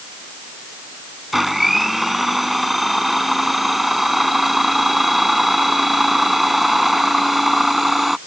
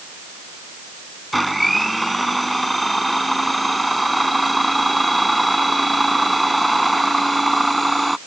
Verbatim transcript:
(no speech)